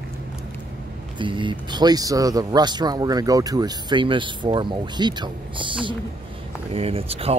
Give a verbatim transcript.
The place, uh, the restaurant we're gonna go to is famous for mojitos. And it's called